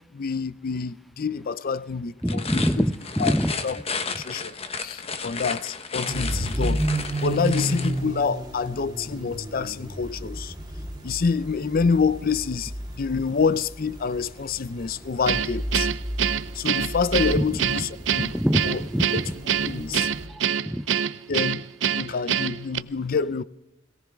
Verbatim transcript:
we we did a particular thing, we complete our total concentration on that until it is done. But now you see people now adopting multitasking cultures. You see, in, in many workplaces, they reward speed and responsiveness over depth. So the faster you're able to do something for multiple minutes, then you can you, you, you get real.